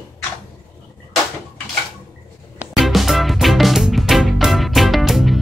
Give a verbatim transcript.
(no speech)